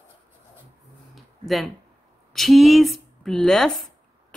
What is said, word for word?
Then cheese plus